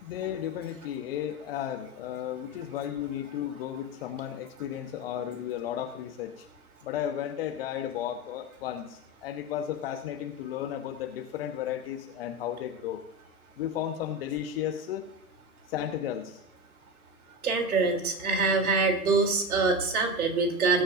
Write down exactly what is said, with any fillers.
They definitely are, uh, which is why you need to go with someone experienced or do a lot of research. But I went a guide walk uh, once, and it was uh, fascinating to learn about the different varieties and how they grow. We found some delicious uh, santigals. Canterels, I have had those uh, salted with garlic